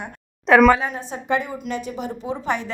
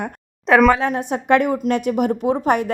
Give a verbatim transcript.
तर मला ना सकाळी उठण्याचे भरपूर फायदे